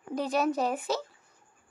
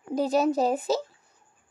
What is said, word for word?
design చేసి